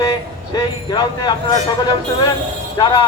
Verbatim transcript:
সেই ঘেরাওতে আপনারা সকলে অংশ নেবেন। যারা